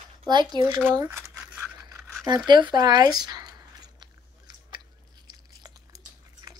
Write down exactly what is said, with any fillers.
like usual. Not the fries.